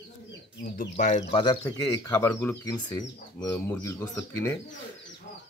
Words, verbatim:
বাজার থেকে এই খাবারগুলো কিনছে, মুরগির গোস্ত কিনে